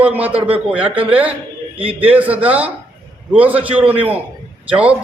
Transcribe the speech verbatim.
ಮಾತಾಡಬೇಕು. ಯಾಕಂದ್ರೆ ಈ ದೇಶದ ಗೃಹ ಸಚಿವರು, ನೀವು ಜವಾಬ್ದಾರಿ